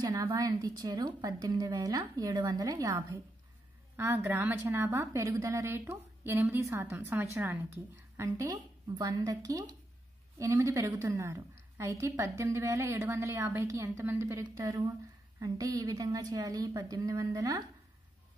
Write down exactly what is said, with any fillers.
జనాభా ఎంత ఇచ్చారు? పద్దెనిమిది వేల ఏడు వందల యాభై. ఆ గ్రామ జనాభా పెరుగుదల రేటు ఎనిమిది శాతం సంవత్సరానికి, అంటే వందకి ఎనిమిది పెరుగుతున్నారు. అయితే పద్దెనిమిది వేల ఏడు వందల యాభైకి ఎంతమంది పెరుగుతారు అంటే ఈ విధంగా చేయాలి. పద్దెనిమిది వందల